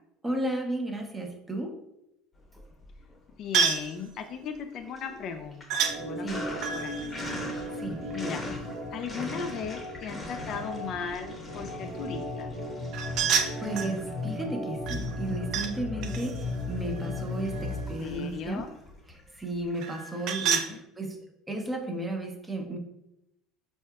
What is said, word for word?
Hola, bien, gracias. ¿Y tú? Bien, así que te tengo una pregunta, qué bueno que Sí, estás por aquí. sí. Mira, ¿alguna vez te han tratado mal por ser turista? Pues fíjate que sí, y recientemente me pasó esta ¿En serio? experiencia. Sí, me pasó y pues es la primera vez que